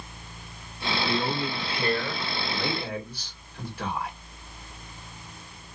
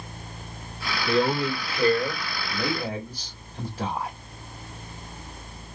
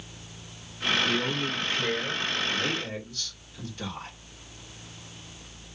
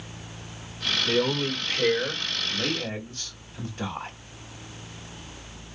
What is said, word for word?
They only pair, lay eggs, and die.